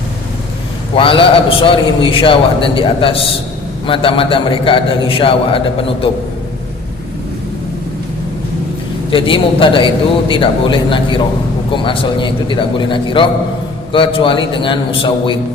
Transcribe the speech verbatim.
Wa ala absarihim ghishawah, dan di atas mata-mata mereka ada ghishawah, ada penutup. Jadi mubtada itu tidak boleh nakirah, hukum asalnya itu tidak boleh nakirah kecuali dengan musawwib.